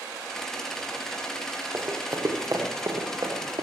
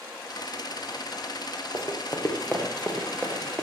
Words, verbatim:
(no speech)